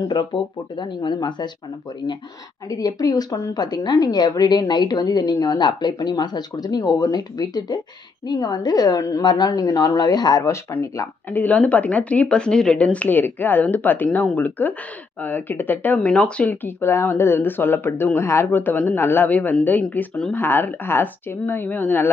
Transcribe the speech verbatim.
ட்ராப்போ போட்டு தான் நீங்கள் வந்து மசாஜ் பண்ண போகிறீங்க. அண்ட் இது எப்படி யூஸ் பண்ணணும்னு பார்த்தீங்கன்னா, நீங்கள் எவ்ரிடே நைட் வந்து இதை நீங்கள் வந்து அப்ளை பண்ணி மசாஜ் கொடுத்துட்டு நீங்கள் ஓவர் நைட் விட்டுட்டு நீங்கள் வந்து மறுநாள் நீங்கள் நார்மலாகவே ஹேர் வாஷ் பண்ணிக்கலாம். அண்ட் இதில் வந்து பார்த்தீங்கன்னா த்ரீ பர்சன்டேஜ் ரெடன்ஸ்லேயே இருக்குது. அது வந்து பார்த்தீங்கன்னா உங்களுக்கு கிட்டத்தட்ட மினாக்சிலுக்கு ஈக்குவலாக வந்து அது வந்து சொல்லப்படுது. உங்கள் ஹேர் க்ரோத்தை வந்து நல்லாவே வந்து இன்க்ரீஸ் பண்ணும். ஹேர் ஹேர் ஸ்டெம்மையுமே வந்து நல்லா